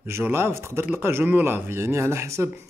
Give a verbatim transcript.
جو لاف تقدر تلقى جو مو لاف، يعني على حسب